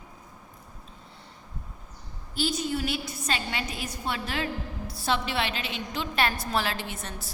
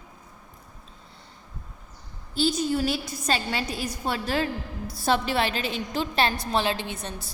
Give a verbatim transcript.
Each unit segment is further subdivided into ten smaller divisions.